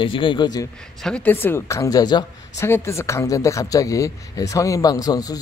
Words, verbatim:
지금 이거 지금 샤그 댄스 강자죠? 샤그 댄스 강자인데 갑자기 성인방송 수준